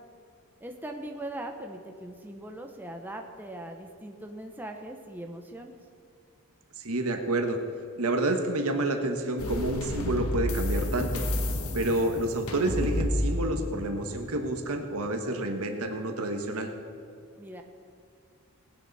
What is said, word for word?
Esta ambigüedad permite que un símbolo se adapte a distintos mensajes y emociones. Sí, de acuerdo. La verdad es que me llama la atención cómo un símbolo puede cambiar tanto, pero los autores eligen símbolos por la emoción que buscan o a veces reinventan uno tradicional. Mira,